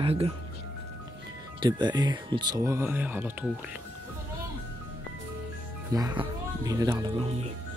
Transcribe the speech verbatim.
حاجة تبقى ايه متصورة ايه على طول. جماعة بينادي على رامي.